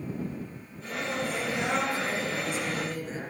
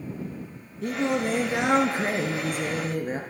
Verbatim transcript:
People get down crazy.